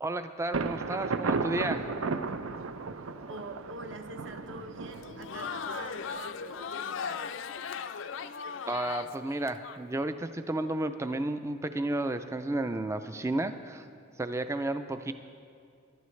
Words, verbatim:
Hola, ¿qué tal? ¿Cómo estás? ¿Cómo va tu día? Oh, hola César, ¿todo bien? Acá. Ah, pues mira, yo ahorita estoy tomándome también un, un pequeño descanso en la oficina. Salí a caminar un poquito